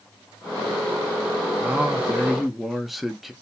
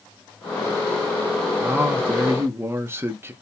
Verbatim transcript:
Oh, there you are, said